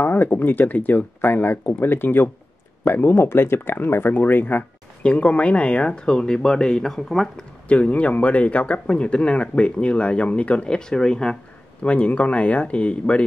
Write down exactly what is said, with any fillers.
Đó là cũng như trên thị trường, toàn là cùng với lên chân dung. Bạn muốn một lens chụp cảnh bạn phải mua riêng ha. Những con máy này á, thường thì body nó không có mắc, trừ những dòng body cao cấp có nhiều tính năng đặc biệt như là dòng Nikon F series ha. Và những con này á, thì body